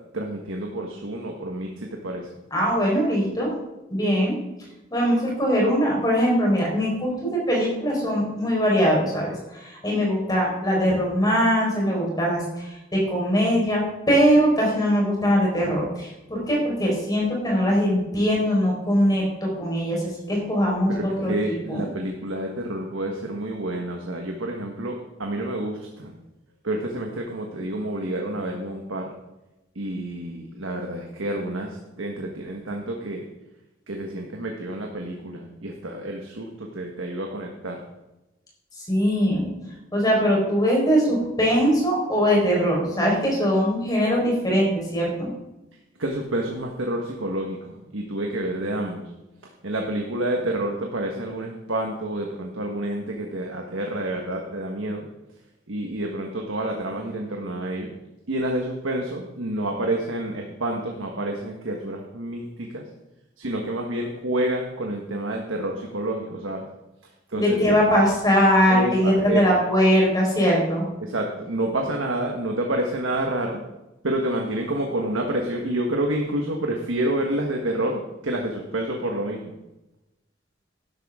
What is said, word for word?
transmitiendo por Zoom o por Meet, si te parece. Ah, bueno, listo. Bien. Podemos escoger una. Por ejemplo, mira, mis gustos de películas son muy variados, ¿sabes? A mí me gusta las de romance, me gustan las de comedia, pero casi no me gustan las de terror. ¿Por qué? Porque siento que no las entiendo, no conecto con ellas, así que escojamos Pero es otro que la tipo. película de terror puede ser muy buena. O sea, yo por ejemplo, a mí no me gustan, pero este semestre, como te digo, me obligaron a verme un par. Y la verdad es que algunas te entretienen tanto que, que te sientes metido en la película y hasta el susto te, te ayuda a conectar. Sí, o sea, pero tú ves de suspenso o de terror, sabes que son géneros diferentes, ¿cierto? Que el suspenso es más terror psicológico y tuve que ver de ambos. En la película de terror te aparece algún espanto o de pronto algún ente que te aterra, de verdad, te da miedo y, y de pronto toda la trama gira en torno a ello. Y en las de suspenso no aparecen espantos, no aparecen criaturas místicas, sino que más bien juegan con el tema del terror psicológico, ¿sabes? De Entonces, qué va a pasar, qué hay epa, detrás de la epa, puerta, ¿cierto? exacto, no pasa nada, no te aparece nada raro, pero te mantiene como con una presión y yo creo que incluso prefiero ver las de terror que las de suspenso por lo mismo.